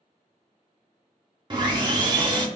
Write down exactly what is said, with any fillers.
(no speech)